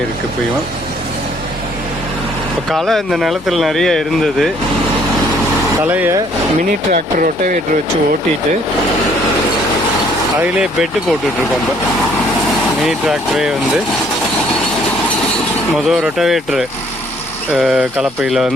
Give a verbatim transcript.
இருக்கு இப்பயும். இப்போ களை இந்த நிலத்தில் நிறைய இருந்தது. களையை மினி டிராக்டர் ரொட்டவேட்டர் வச்சு ஓட்டிட்டு அதிலே பெட்டு போட்டுட்ருக்கோம். இப்போ மினி டிராக்டரே வந்து மொதல் ரொட்டவேட்ரு கலப்பையில் வந்து